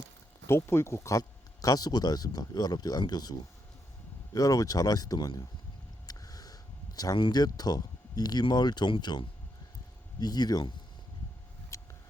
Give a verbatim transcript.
도포 입고 가, 가 쓰고 다녔습니다. 외할아버지가 안경 쓰고. 외할아버지 잘 아시더만요. 장제터, 이기마을 종점, 이기령,